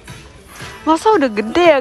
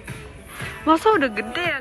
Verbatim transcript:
Masa udah gede ya?